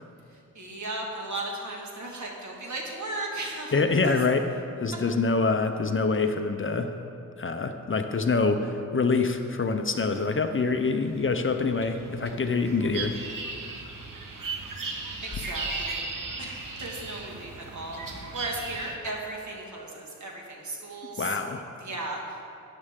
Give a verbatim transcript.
Yeah, but a lot of times they're like, "Don't be late to work." Yeah, yeah, right. There's there's no uh, there's no way for them to uh, like there's no relief for when it snows. They're like, "Oh, you're, you you got to show up anyway. If I can get here, you can get here." Exactly. There's no relief at all. Whereas here, everything closes. Everything. Schools. Wow. Yeah.